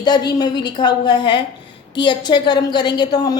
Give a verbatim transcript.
गीता जी में भी लिखा हुआ है कि अच्छे कर्म करेंगे तो हमें